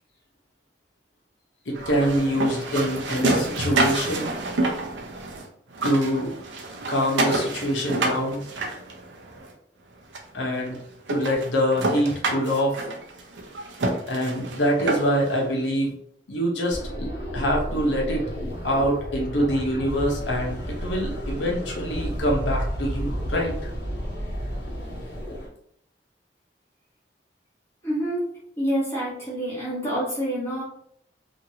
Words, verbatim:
It can be used in any situation to calm the situation down and to let the heat cool off. And that is why I believe you just have to let it out into the universe and it will eventually come back to you, right? Mm-hmm. Yes, actually, and also, you know,